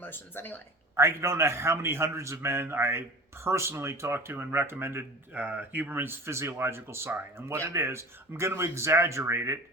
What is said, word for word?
emotions anyway. I don't know how many hundreds of men I personally talked to and recommended uh, Huberman's Physiological Sigh. And what yeah. it is, I'm going to exaggerate it